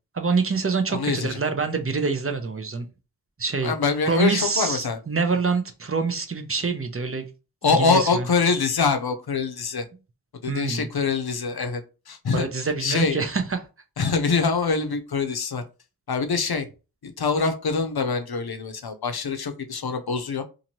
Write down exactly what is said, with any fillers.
Abi on ikinci sezon çok Onu kötü izleyeceğim. dediler. Ben de biri de izlemedim o yüzden. Ha, Şey ben, benim öyle çok var Promise mesela. Neverland Promise gibi bir şey miydi? Öyle O, o, o İngilizcesi. Koreli dizi abi, o Koreli dizi. O dediğin şey Hmm. Koreli dizi, evet. Kore dizide bilmiyorum ki. Şey, biliyorum ama öyle bir Kore dizisi var. Ha bir de şey, Tower of God'un da bence öyleydi mesela. Başları çok iyiydi, sonra bozuyor.